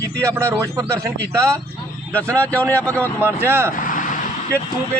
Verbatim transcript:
ਕੀਤੀ, ਆਪਣਾ ਰੋਸ ਪ੍ਰਦਰਸ਼ਨ ਕੀਤਾ। ਦੱਸਣਾ ਚਾਹੁੰਦੇ ਆ ਭਗਵੰਤ ਮਾਨ ਸਿਆ ਕਿ ਤੂੰ